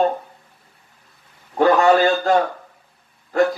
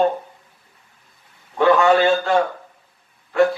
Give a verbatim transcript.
గృహాల యొద్ద ప్రతి